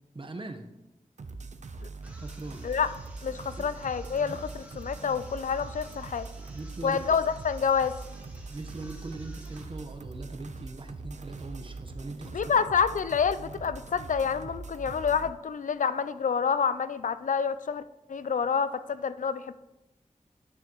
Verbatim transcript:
بامانه خسران. لا مش خسران حاجه، هي اللي خسرت سمعتها وكل حاجه، مش هيخسر حاجه وهيتجوز احسن جواز. نفسي اقول كل بنت بتعمل كده واقعد اقول لها طب انت واحد اتنين تلاته اهو مش خسرانين انتوا. بيبقى ساعات العيال بتبقى بتصدق، يعني هم ممكن يعملوا واحد طول الليل عمال يجري وراها وعمال يبعت لها، يقعد شهر يجري وراها فتصدق ان هو بيحبها.